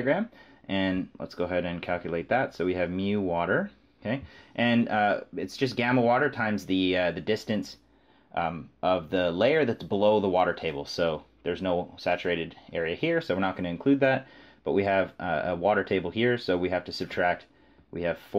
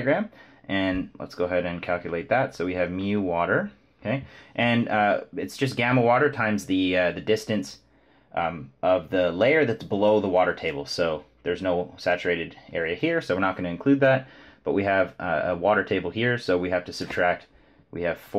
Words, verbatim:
and let's go ahead and calculate that. So we have mu water, okay, and uh, it's just gamma water times the uh, the distance um, of the layer that's below the water table. So there's no saturated area here, so we're not going to include that. But we have uh, a water table here, so we have to subtract. We have four.